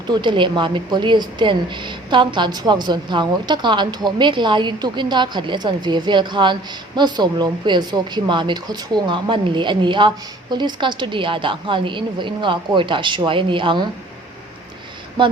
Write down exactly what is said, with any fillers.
tu te le mamit police ten tang tan chuak zon thango taka an tho mek lain tukin dar khat le chan ve vel khan ma somlom pue zo khi mamit kho chunga man le ani a police custody ada ngal ni in vo in nga court a shwai ani ang